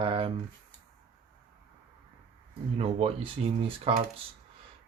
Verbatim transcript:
um, you know what you see in these cards.